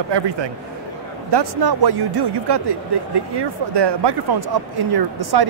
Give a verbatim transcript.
everything. That's not what you do. You've got the the, the ear the microphones up in your the side.